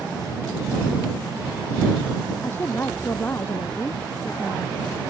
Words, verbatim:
I could like to oblige, lady, said Mary.